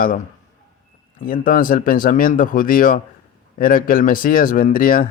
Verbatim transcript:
Y entonces el pensamiento judío era que el Mesías vendría